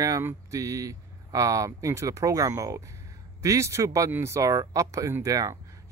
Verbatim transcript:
the uh, into the program mode. These two buttons are up and down.